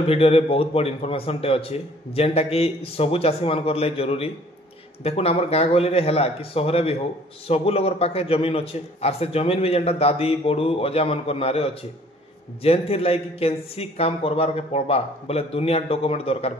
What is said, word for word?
Video रे बहुत बड़ इनफॉरमेशन टे अच्छी जेनटा कि सबू चाषी मानकर ले जरूरी। देखुन आमर गाँ गहली रे हैला कि सहरे भी हो सबू लोगर पाखे जमीन अच्छे आर से जमीन भी जेनटा दादी बड़ू अजा मानकर नारे अच्छे जेन थी लाइक कैंसी काम करबार के पड़बा बोले दुनिया डॉक्यूमेंट दरकार